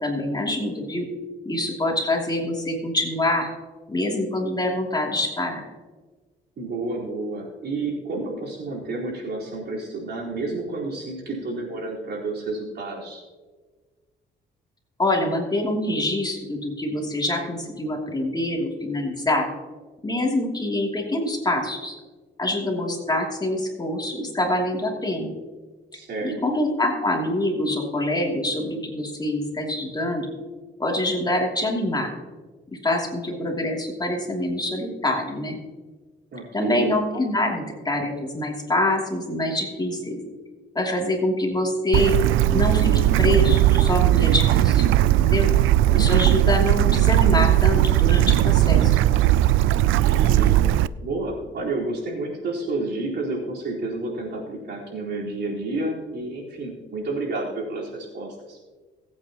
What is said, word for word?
também ajuda, viu? Isso pode fazer você continuar, mesmo quando der vontade de parar. Boa, boa. E como eu posso manter a motivação para estudar, mesmo quando sinto que estou demorando para ver os resultados? Olha, manter um registro do que você já conseguiu aprender ou finalizar, mesmo que em pequenos passos, ajuda a mostrar que seu esforço está valendo a pena. E Certo. conversar com amigos ou colegas sobre o que você está estudando pode ajudar a te animar e faz com que o progresso pareça menos solitário, né? Ok. Também alternar entre tarefas mais fáceis e mais difíceis vai fazer com que você não fique preso só no que é difícil, entendeu? Isso ajuda a não desanimar tanto durante o processo. Boa. Olha, eu gostei muito das suas dicas. Eu com certeza vou tentar aplicar aqui no meu dia a dia. E, enfim, muito obrigado, viu, pelas respostas.